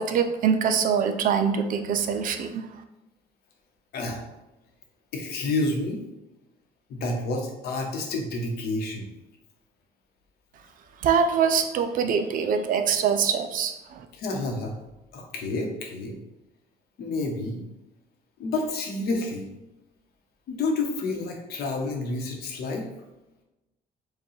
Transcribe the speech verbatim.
clip in Kasol trying to take a selfie. Excuse me? That was artistic dedication. That was stupidity with extra steps. okay, okay. Maybe. But seriously, don't you feel like traveling resets life?